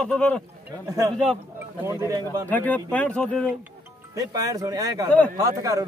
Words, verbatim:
पैंठ सौ दे दे नहीं पैंठ सौ नहीं ऐ कर हाथ कर